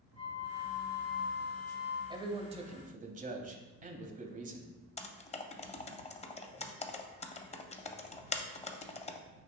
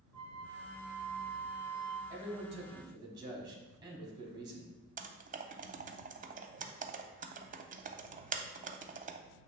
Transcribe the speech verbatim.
Everyone took him for the judge, and with good reason.